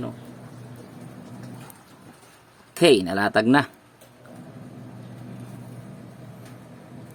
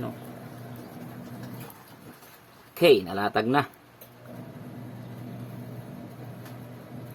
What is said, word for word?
Okay, nalatag na.